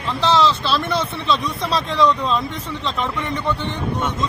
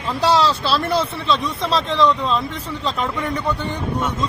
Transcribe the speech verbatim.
అంతా స్టామినా వస్తుంది. ఇట్లా చూస్తే మాకు ఏదో అనిపిస్తుంది, ఇట్లా కడుపు నిండిపోతుంది.